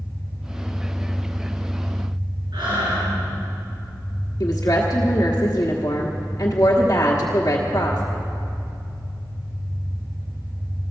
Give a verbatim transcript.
She was dressed in her nurse's uniform and wore the badge of the Red Cross.